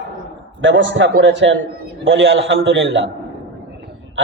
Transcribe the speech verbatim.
ব্যবস্থা করেছেন, বলি আলহামদুলিল্লাহ।